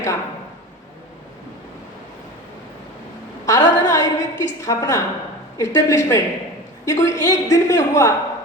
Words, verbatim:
काम। आराधना आयुर्वेद की स्थापना, एस्टेब्लिशमेंट, ये कोई एक दिन में हुआ